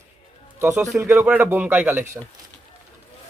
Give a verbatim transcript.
তসর সিল্কের উপর একটা বোমকাই কালেকশন।